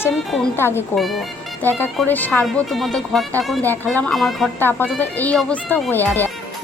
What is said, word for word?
আমি কোনটা আগে করব। তো এক এক করে সারবো। তোমাদের ঘরটা এখন দেখালাম, আমার ঘরটা আপাতত এই অবস্থা হয়ে আছে।